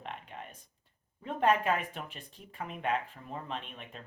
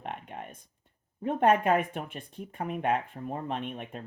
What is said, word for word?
bad guys. Real bad guys don't just keep coming back for more money like they're